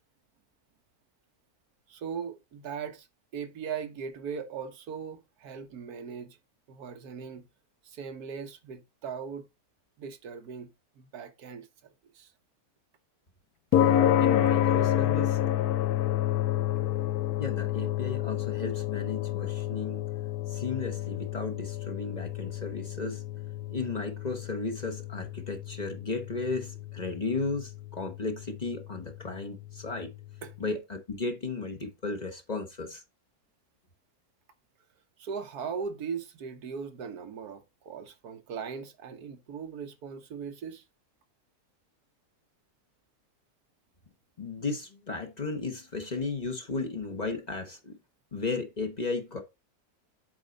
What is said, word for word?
So that's A P I gateway also help manage versioning seamless without disturbing backend service. In microservice, yeah, the A P I also helps manage versioning seamlessly without disturbing backend services. In microservices architecture, gateways reduce complexity on the client side by aggregating multiple responses. So how this reduce the number of calls from clients and improve responsiveness? This pattern is especially useful in mobile apps where A P I co-